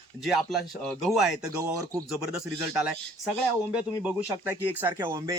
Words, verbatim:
जे आपला गहू आहे तर गव्हावर खूप जबरदस्त रिझल्ट आलाय. सगळ्या ओंब्या तुम्ही बघू शकता की एकसारख्या ओंब्या